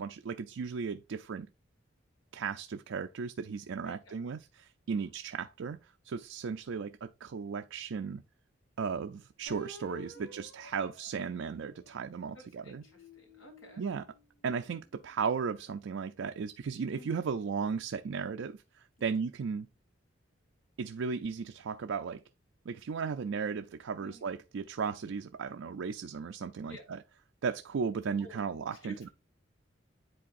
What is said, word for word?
bunch of, like, it's usually a different cast of characters that he's interacting with in each chapter. So it's essentially like a collection of short stories that just have Sandman there to tie them all That's together. Interesting. Okay. Yeah. And I think the power of something like that is because, you know, if you have a long set narrative, then you can, it's really easy to talk about, like, like if you want to have a narrative that covers like the atrocities of, I don't know, racism or something like yeah. that, that's cool. But then you're kind of locked into